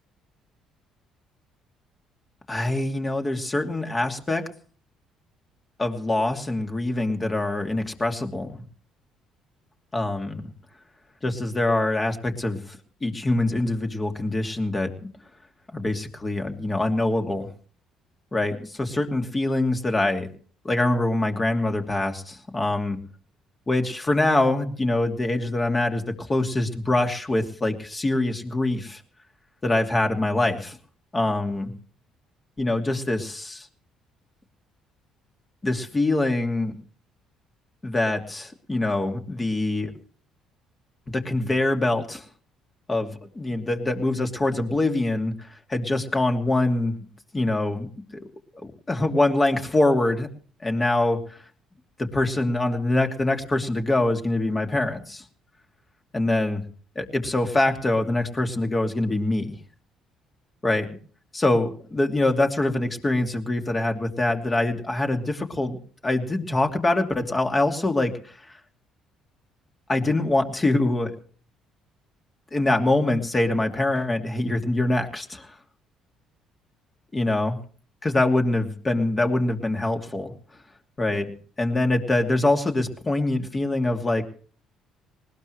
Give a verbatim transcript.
I you know, there's certain aspects of loss and grieving that are inexpressible. Um, just as there are aspects of each human's individual condition that are basically, uh, you know, unknowable, right? So certain feelings that I like, I remember when my grandmother passed, um, which for now, you know, the age that I'm at is the closest brush with like serious grief that I've had in my life. Um, you know, just this this feeling that, you know, the the conveyor belt of you know, that, that moves us towards oblivion had just gone one, you know, one length forward, and now the person on the next the next person to go is going to be my parents, and then ipso facto the next person to go is going to be me, right? So the, you know, that's sort of an experience of grief that I had with that that i i had a difficult, I did talk about it, but it's i also like I didn't want to in that moment say to my parent, hey, you're you're next, you know, because that wouldn't have been that wouldn't have been helpful, right? And then it the, there's also this poignant feeling of like